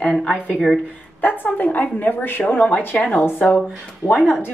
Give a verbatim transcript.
And I figured that's something I've never shown on my channel, so why not do